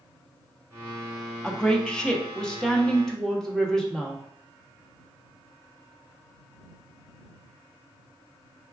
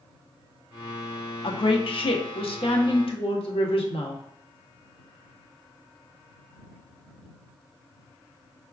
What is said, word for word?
A great ship was standing towards the river's mouth.